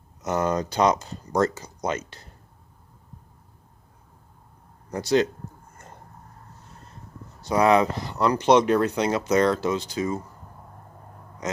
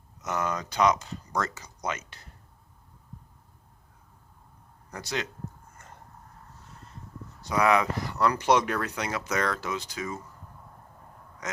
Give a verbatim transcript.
uh, top brake light. That's it. So I've unplugged everything up there, those two.